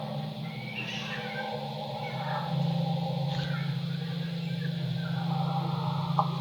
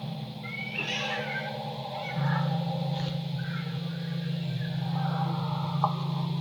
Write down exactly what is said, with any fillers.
(no speech)